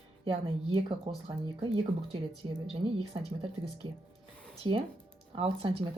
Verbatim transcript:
яғни екі қосылған екі екі бүктеледі себебі және екі сантиметр тігіске тең алты сантиметр